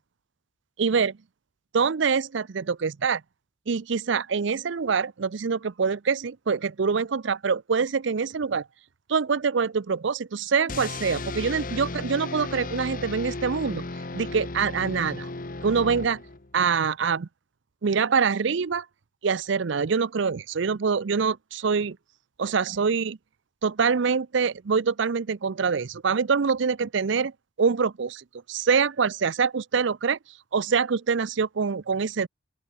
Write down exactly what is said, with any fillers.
y ver dónde es que a ti te toca estar. Y quizá en ese lugar, no estoy diciendo que puede que sí, pues, que tú lo vas a encontrar, pero puede ser que en ese lugar tú encuentres cuál es tu propósito, sea cual sea, porque yo no, yo, yo no puedo creer que una gente venga a este mundo de que a, a nada, que uno venga a, a mirar para arriba y hacer nada. Yo no creo en eso, yo no puedo, yo no soy, o sea, soy totalmente, voy totalmente en contra de eso. Para mí todo el mundo tiene que tener un propósito, sea cual sea, sea que usted lo cree o sea que usted nació con, con ese